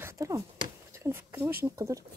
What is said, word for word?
خطره كنت كنفكر واش نقدر